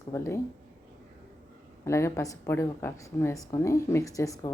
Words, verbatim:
వేసుకోవాలి. అలాగే పసుపు పొడి ఒక హాఫ్ స్పూన్ వేసుకొని మిక్స్ చేసుకోవాలి.